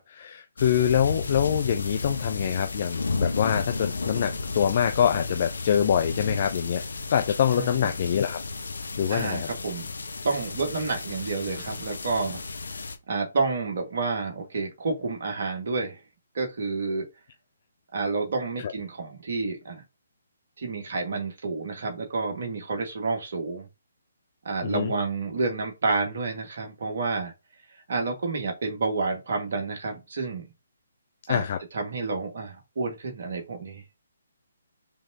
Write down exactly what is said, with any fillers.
คือแล้ว แล้วอย่างงี้ต้องทำยังไงครับ? อย่างแบบว่าถ้าเกิดน้ำหนักตัวมาก ก็อาจจะแบบเจอบ่อยใช่ไหมครับ? อย่างเงี้ย ก็อาจจะต้องลดน้ำหนัก อย่างงี้เหรอครับ? หรือว่อา ยังไงครคัรับบ? ผม ต้องลดน้ำหนักอย่างเดียวเลยครับ แล้วก็ อ่า ต้องแบบว่า โอเค ควบคุมอาหารด้วย ก็คือ อ่า เราต้องไม่ครับ กินของที่ อ่า ที่มีไขมันสูงนะครับ แล้วก็ไม่มีคอเลสเตอรอลสูง อ่า รอือฮึ ะวังเรื่องน้ำตาลด้วยนะครับ เพราะว่า อ่า เราก็ไม่อยากเป็นเบาหวาน ความดันนะครับ ซึ่ง ออา า ครัจบ ะทำให้เรา อ่า อ้วนขึ้น อะไรพวกนี้